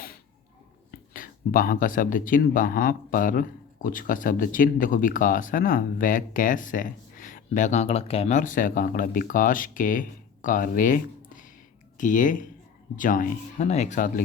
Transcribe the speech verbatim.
वहाँ का शब्द चिन्ह, वहाँ पर कुछ का शब्द चिन्ह, देखो विकास है ना, वै कैस है, वै का आंकड़ा कै में और सै का आंकड़ा, विकास के कार्य किए जाएं, है ना, एक साथ लिख